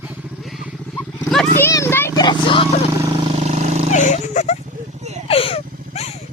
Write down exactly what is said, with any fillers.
Максим, дай красотку!